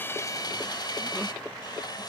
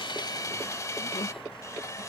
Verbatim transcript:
(no speech)